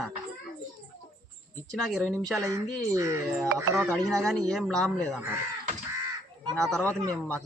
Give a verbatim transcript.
ఇచ్చినాక ఇరవై నిమిషాలు అయింది. ఆ తర్వాత అడిగినా కానీ ఏం లాభం లేదంటారు. ఆ తర్వాత మేము మాకు